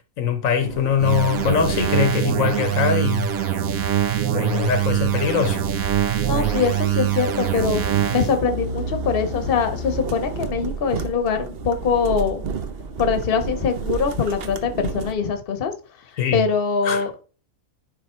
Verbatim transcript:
en un país que uno no conoce y cree que es igual que acá y bueno, puede ser peligroso. No, sí, eso sí es cierto, pero me sorprendí mucho por eso. O sea, se supone que México es un lugar poco, por decirlo así, seguro por la trata de personas y esas cosas, sí. Pero